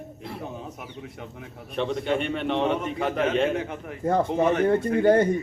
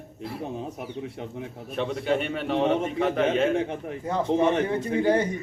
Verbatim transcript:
ਸ਼ਬਦ ਕਹੇ ਮੈਂ ਨੌ ਰਤੀ ਖਾਧਾ ਯਾਰ ਹਸਪਤਾਲ ਦੇ ਵਿੱਚ ਵੀ ਰਹੇ ਸੀ